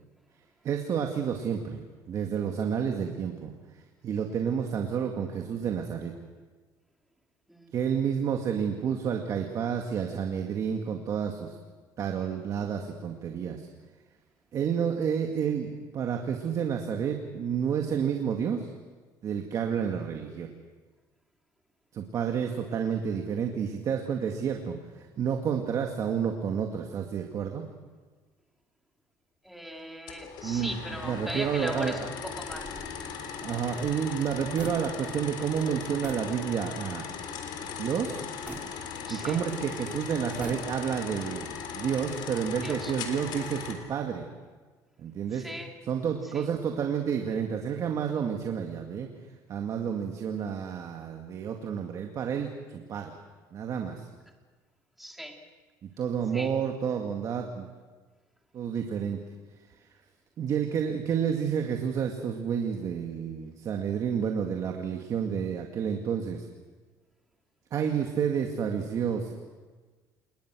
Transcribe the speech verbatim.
Esto ha sido siempre, desde los anales del tiempo, y lo tenemos tan solo con Jesús de Nazaret, que él mismo se le impuso al Caifás y al Sanedrín con todas sus taroladas y tonterías. Él no, eh, él, para Jesús de Nazaret no es el mismo Dios del que habla en la religión. Su padre es totalmente diferente, y si te das cuenta es cierto, no contrasta uno con otro, ¿estás de acuerdo? Eh, sí, pero me gustaría que lo elabores un poco más. Ajá, y me refiero a la cuestión de cómo menciona la Biblia a Dios, y cómo es que Jesús de Nazaret habla de Dios, pero en vez de decir Dios dice su Padre, ¿entiendes? Sí. Son to- sí. cosas totalmente diferentes. Él jamás lo menciona Yahvé, jamás lo menciona de otro nombre, él para él su Padre, nada más. Sí. Y todo amor, sí. toda bondad, todo diferente. ¿Y el que, qué les dice Jesús a estos güeyes del Sanedrín, bueno, de la religión de aquel entonces? Ay de ustedes, fariseos,